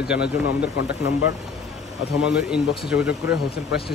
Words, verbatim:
জানার জন্য আমাদের কন্ট্যাক্ট নাম্বার অথবা আমাদের ইনবক্সে যোগাযোগ করে হোলসেল প্রাইস